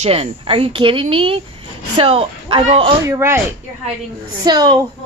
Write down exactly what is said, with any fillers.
Are you kidding me? So I go, oh, you're right. You're hiding. So